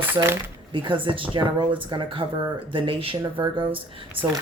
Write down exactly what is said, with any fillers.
Also, because it's general, it's going to cover the nation of Virgos. So